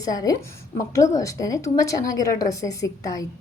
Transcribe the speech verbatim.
ಸಾರಿ ಮಕ್ಳಿಗೂ ಅಷ್ಟೇ ತುಂಬ ಚೆನ್ನಾಗಿರೋ ಡ್ರೆಸ್ಸೇ ಸಿಗ್ತಾ ಇತ್ತು.